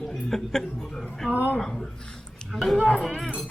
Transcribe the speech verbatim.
아, 한가하네.